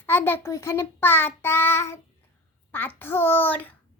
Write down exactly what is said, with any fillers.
আর দেখো এখানে পাতা, পাথর।